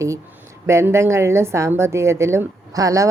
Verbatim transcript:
ബന്ധങ്ങളിലും സാമ്പത്തികത്തിലും ഫല